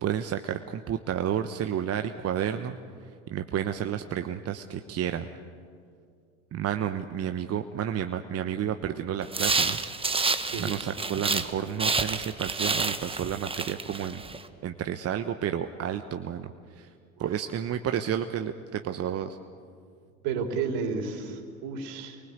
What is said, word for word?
Pueden sacar computador, celular y cuaderno y me pueden hacer las preguntas que quieran. Mano, mi, mi amigo, mano, mi, mi amigo iba perdiendo la clase, ¿no? Mano, sacó la mejor nota en ese parcial, mano, y pasó la materia como en, en tres algo, pero alto, mano. Pues es muy parecido a lo que le, te pasó a vos. Pero que les... Ush.